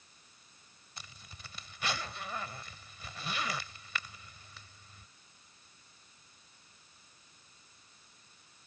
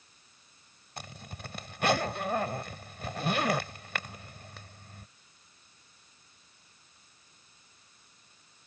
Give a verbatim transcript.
(no speech)